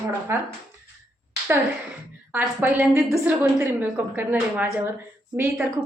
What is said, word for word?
थोडाफार. तर आज पहिल्यांदाच दुसरं कोणतरी मेकअप करणार आहे माझ्यावर. मी तर खूप